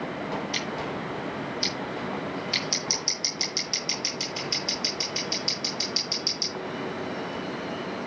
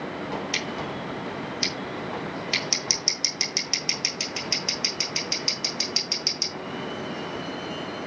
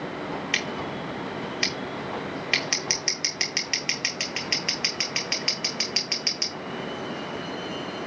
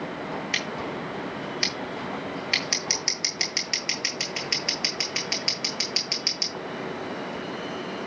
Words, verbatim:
(no speech)